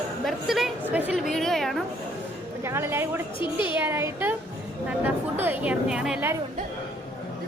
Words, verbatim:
Birthday special വീഡിയോയാണ്. ഞങ്ങളെല്ലാവരും കൂടെ ചില്ല് ചെയ്യാനായിട്ട് എന്താ ഫുഡ് കഴിക്കാറുണ്ടെയാണ്. എല്ലാവരും ഉണ്ട്.